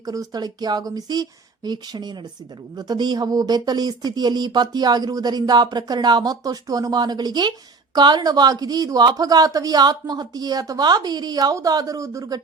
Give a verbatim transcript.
ಸ್ಥಳಕ್ಕೆ ಆಗಮಿಸಿ ವೀಕ್ಷಣೆ ನಡೆಸಿದರು. ಮೃತದೇಹವು ಬೆತ್ತಲೆ ಸ್ಥಿತಿಯಲ್ಲಿ ಪತ್ತೆಯಾಗಿರುವುದರಿಂದ ಪ್ರಕರಣ ಮತ್ತಷ್ಟು ಅನುಮಾನಗಳಿಗೆ ಕಾರಣವಾಗಿದೆ. ಇದು ಅಪಘಾತವೇ, ಆತ್ಮಹತ್ಯೆ ಅಥವಾ ಬೇರೆ ಯಾವುದಾದರೂ ದುರ್ಘಟನೆ